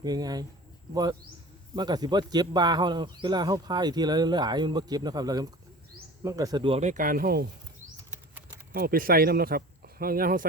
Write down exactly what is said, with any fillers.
ยังไงบ่มันก็สิบ่เจ็บบาเฮาเวลาเฮาพายทีละหลายมันบ่เจ็บนะครับแล้วมันก็สะดวกในการเฮาเฮาไปใส่น้ำนะครับเฮาเนี่ยเฮา